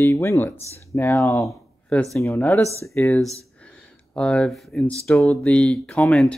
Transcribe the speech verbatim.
The winglets. Now, first thing you'll notice is I've installed the comment